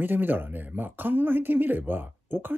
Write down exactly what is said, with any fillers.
見てみたらね、まあ考えてみれば、お金